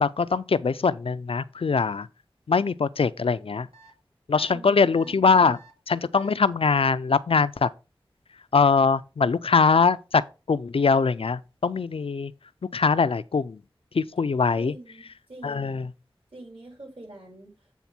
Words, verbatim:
เราก็ต้องเก็บไว้ส่วนหนึ่งนะเผื่อไม่มีโปรเจกต์อะไรอย่างเงี้ยแล้วฉันก็เรียนรู้ที่ว่าฉันจะต้องไม่ทำงานรับงานจากเออเหมือนลูกค้าจากกลุ่มเดียวอะไรเงี้ยต้องมีลูกค้าหลาย ๆ กลุ่มที่คุยไว้จริงจริเองอจริงนี่คือฟรีแลนซ์